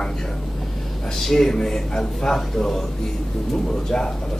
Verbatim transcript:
Assieme al fatto di, di un numero già